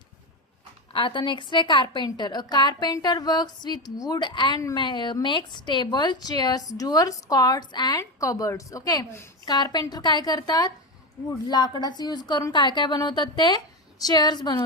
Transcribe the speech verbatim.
आता नेक्स्ट आहे carpenter. A carpenter works with wood and makes table, chairs, doors, COTS and cupboards. Okay, carpenter काय करतात? Wood, लाकडाचा use करून काय काय बनवतात ते? चेअर्स बनवतात.